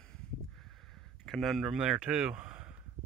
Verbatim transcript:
conundrum there too.